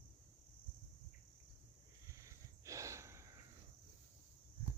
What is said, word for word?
(no speech)